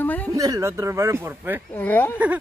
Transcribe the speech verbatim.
El otro hermano por fe.